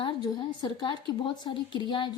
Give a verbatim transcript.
जो है सरकार की बहुत सारी क्रियाएं